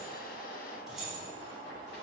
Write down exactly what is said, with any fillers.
(no speech)